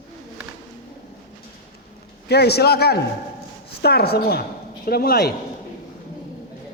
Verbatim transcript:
Oke, silakan. Start semua. Sudah mulai.